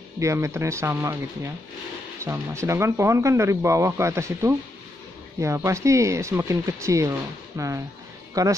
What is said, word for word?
diameternya sama gitu ya, sama. Sedangkan pohon kan dari bawah ke atas itu ya pasti semakin kecil. Nah, karena